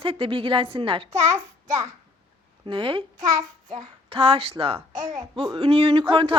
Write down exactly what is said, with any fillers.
Setle bilgilensinler. Taşla. Ne? Taşla. Taşla. Evet. Bu unicorn taş.